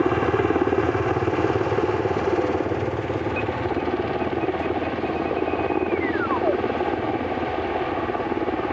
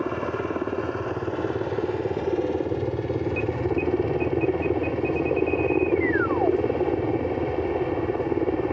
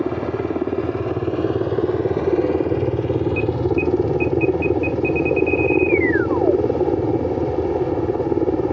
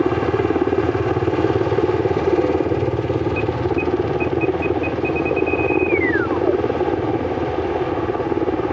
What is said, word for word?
(no speech)